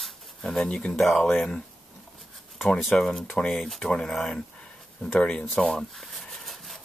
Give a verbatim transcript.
and then you can dial in twenty-seven, twenty-eight, twenty-nine, and thirty, and so on.